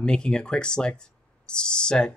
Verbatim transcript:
making a quick select set